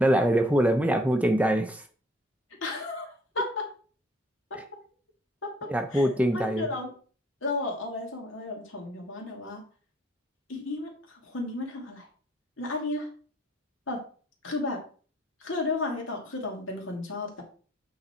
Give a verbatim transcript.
นั่นแหละเลยจะพูดเลยไม่อยากพูดเกรงใจอยากพูดเกรงใจไม่คือเราเราแบบเอาไว้ส่งอะไรแบบชมชาวบ้านแต่ว่าอีนี่มันคนนี้มันทำอะไรแล้วอันเนี้ยแบบคือแบบคือด้วยความที่ตองคือตองเป็นคนชอบแบบ